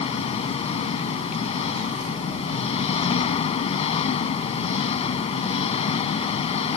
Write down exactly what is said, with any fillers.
(no speech)